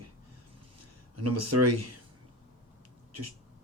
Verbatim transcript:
And number three, just